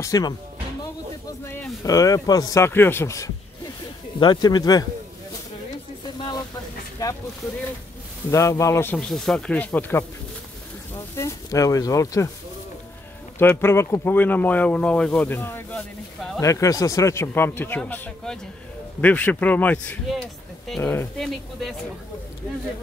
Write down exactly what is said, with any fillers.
Snimam. Mogu te poznajem. E, pa sakrio sam se. Dajte mi dve. Popravi si se malo pa si kapu kuril. Da, malo sam se sakrio ispod kape. Izvolite. Evo, izvolite. To je prva kupovina moja u novoj godini. U novoj godini, hvala. Neka je sa srećom, pamtit ću vas. I vama također. Bivši prvomajci. Jeste, tenik u desno.